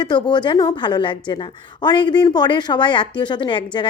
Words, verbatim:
তবুও যেন ভালো লাগছে না। অনেক দিন পরে সবাই আত্মীয় স্বজন এক জায়গায়